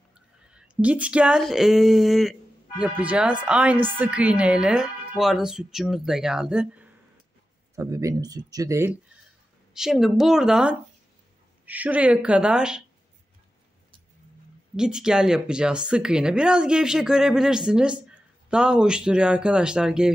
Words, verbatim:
Git gel e, yapacağız. Aynı sık iğneyle. Bu arada sütçümüz de geldi. Tabii benim sütçü değil. Şimdi buradan şuraya kadar git gel yapacağız. Sık iğne. Biraz gevşek örebilirsiniz. Daha hoş duruyor arkadaşlar. Gevşek